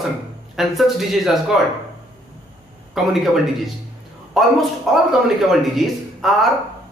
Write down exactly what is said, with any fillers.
and such disease is called communicable disease. Almost all communicable disease are